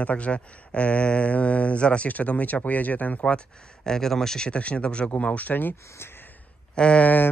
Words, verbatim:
Także e, zaraz jeszcze do mycia pojedzie ten kład. E, wiadomo, jeszcze się też niedobrze guma uszczelni. E,